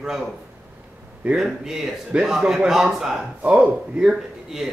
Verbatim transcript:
Grove. Here? Yes. Benton's going to play Harmon. Oh, here? Yeah.